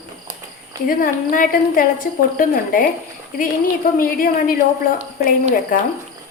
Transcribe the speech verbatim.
ഇത് നന്നായിട്ടൊന്ന് തിളച്ച് പൊട്ടുന്നുണ്ട്. ഇത് ഇനിയിപ്പോൾ മീഡിയം ആൻഡ് ലോ ഫ്ലെയിം വെക്കാം.